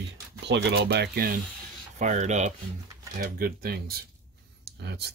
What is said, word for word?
plug it all back in, fire it up, and have good things. That's